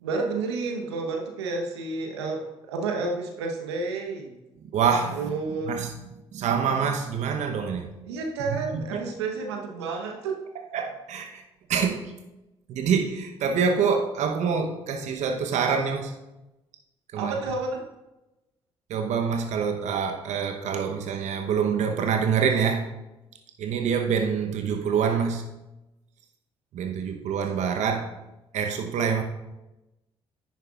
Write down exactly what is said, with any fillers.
Barat dengerin, kalau barat tuh kayak si El, apa Elvis Presley, Wah, terus Mas, sama Mas, gimana dong ini? iya kan, Elvis Presley mantep banget tuh. Jadi, tapi aku aku mau kasih suatu saran nih Mas ke Apa Mas. tuh apa tuh? Coba Mas kalau tak eh, kalau misalnya belum udah pernah dengerin ya. Ini dia band tujuh puluhan-an Mas. Band tujuh puluhan-an barat, Air Supply Mas.